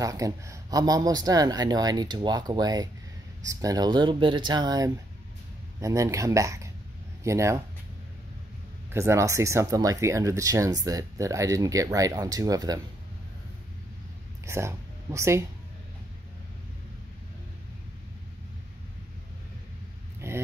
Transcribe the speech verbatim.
talking. I'm almost done. I know I need to walk away, spend a little bit of time, and then come back, you know? Because then I'll see something like the under the chins that, that I didn't get right on two of them. So, we'll see.